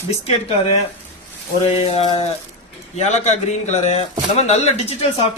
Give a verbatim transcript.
biscuit colour, ஒரு ஏலக்காய் green colour, இந்த மாதிரி நல்ல டிஜிட்டல் சாஃப்ட்